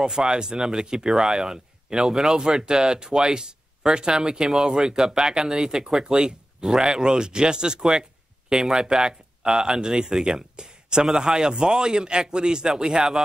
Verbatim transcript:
Five is the number to keep your eye on. You know, we've been over it uh, twice. First time we came over it, got back underneath it quickly, right, rose just as quick, came right back uh, underneath it again. Some of the higher volume equities that we have